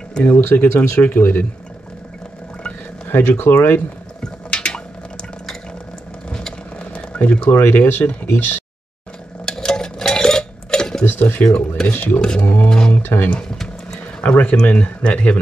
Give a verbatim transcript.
and it looks like it's uncirculated. Hydrochloride, hydrochloric acid, H C. This stuff here will last you a long time. I recommend not having